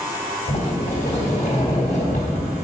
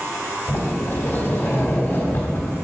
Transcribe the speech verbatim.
(no speech)